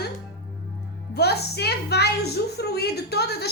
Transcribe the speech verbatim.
você vai usufruir de todas as